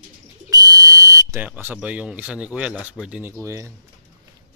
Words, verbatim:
Kaya kasabay yung isa ni Kuya, last birthday ni Kuya yan.